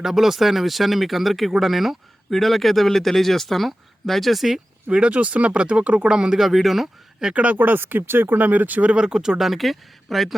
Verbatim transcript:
డబ్బులు వస్తాయనే విషయాన్ని మీకు అందరికీ కూడా నేను వీడియోలకైతే వెళ్ళి తెలియజేస్తాను. దయచేసి వీడియో చూస్తున్న ప్రతి ఒక్కరు కూడా ముందుగా వీడియోను ఎక్కడా కూడా స్కిప్ చేయకుండా మీరు చివరి వరకు చూడడానికి ప్రయత్నం